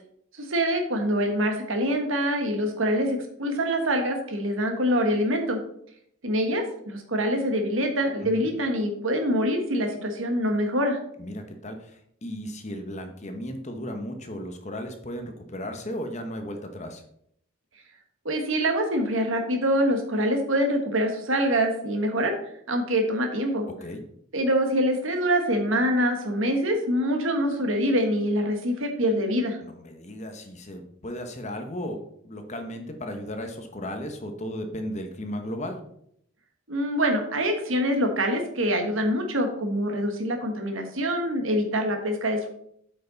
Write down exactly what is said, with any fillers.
Sucede cuando el mar se calienta y los corales expulsan las algas que les dan color y alimento. Sin ellas, los corales se debilitan, Ujú. debilitan y pueden morir si la situación no mejora. Mira qué tal. ¿Y si el blanqueamiento dura mucho, los corales pueden recuperarse o ya no hay vuelta atrás? Pues si el agua se enfría rápido, los corales pueden recuperar sus algas y mejorar, aunque toma tiempo. Ok. Pero si el estrés dura semanas o meses, muchos no sobreviven y el arrecife pierde vida. No me digas si se puede hacer algo localmente para ayudar a esos corales o todo depende del clima global. Mm, Bueno, hay acciones locales que ayudan mucho, como reducir la contaminación, evitar la pesca